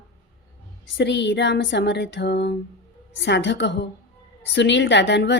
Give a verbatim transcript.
श्रीराम समर्थ. साधक हो, सुनील दादांवर